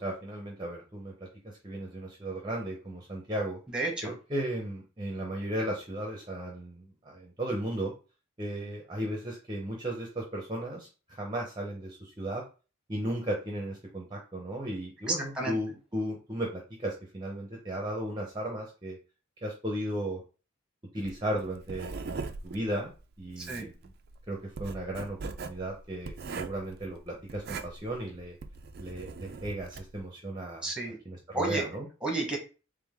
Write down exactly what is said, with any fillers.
sea, finalmente, a ver, tú me platicas que vienes de una ciudad grande como Santiago. De hecho, Creo que en, en la mayoría de las ciudades al- a- en todo el mundo, eh, hay veces que muchas de estas personas jamás salen de su ciudad y nunca tienen este contacto, ¿no? Y, y bueno, exactamente. tú, tú, tú me platicas que finalmente te ha dado unas armas que, que has podido utilizar durante, durante tu vida Sí, y creo que fue una gran oportunidad que, que seguramente lo platicas con pasión y le, le, le pegas esta emoción a, a sí. quienes te rodean, Oye, ¿no? oye, ¿y qué?